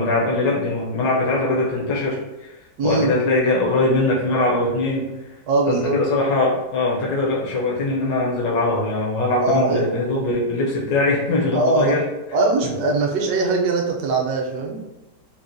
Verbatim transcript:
غالبا الملعب بتاعتها بدأت تنتشر، وأكيد امم. هتلاقي جا- قريب منك في ملعب أو اتنين. اه فأنت كده بالظبط. صراحة، اه أنت كده شوقتني إن أنا أنزل ألعبها يعني، وألعب كمان اه ب- هدوء باللبس بتاعي من غير ما اه أغير. اه مش ما فيش اي حاجه ان انت بتلعبهاش، فاهم.